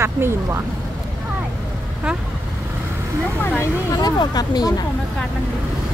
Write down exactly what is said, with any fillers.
กัดมีนวะใช่ฮะมันไม่โฟกัสมีนอะ